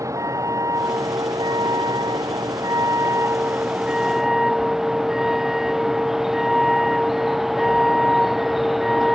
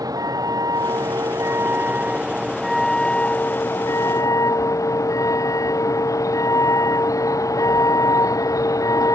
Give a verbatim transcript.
(no speech)